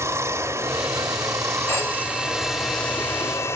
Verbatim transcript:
(no speech)